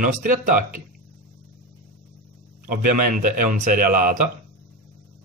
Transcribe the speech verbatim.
i nostri attacchi. Ovviamente è un serialata.